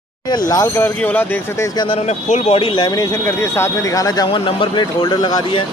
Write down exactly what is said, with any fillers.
ये लाल कलर की ओला देख सकते हैं, इसके अंदर उन्होंने फुल बॉडी लैमिनेशन कर दी है। साथ में दिखाना चाहूँगा नंबर प्लेट होल्डर लगा दी है।